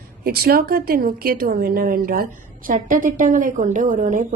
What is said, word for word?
இச்லோகத்தின் முக்கியத்துவம் என்னவென்றால் சட்ட திட்டங்களை கொண்டு ஒருவனை